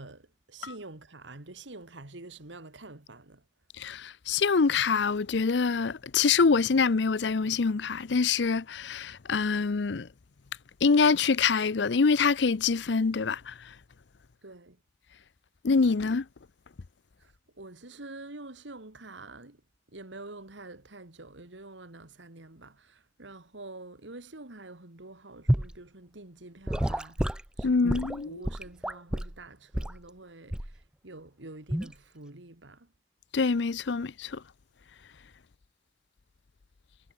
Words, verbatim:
信用卡，你对信用卡是一个什么样的看法呢？信用卡，我觉得其实我现在没有在用信用卡，但是，嗯，应该去开一个的，因为它可以积分，对吧？对。那你呢？我其实用信用卡也没有用太太久，也就用了两三年吧。然后，因为信用卡有很多好处，比如说你订机票啊，什么服务升舱或者打车，它都会有有一定的福利吧。对，没错没错。